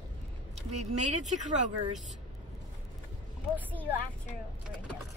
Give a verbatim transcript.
We've made it to Kroger's. We'll see you after we're done.